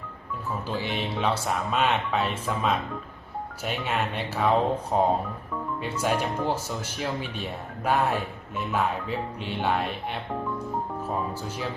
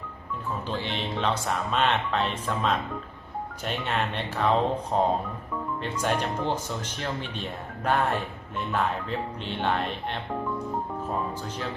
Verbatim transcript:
เป็นของตัวเองเราสามารถไปสมัครใช้งานแอคเคาท์ของเว็บไซต์จำพวกโซเชียลมีเดียได้หลายๆเว็บหรือหลายแอปของโซเชียล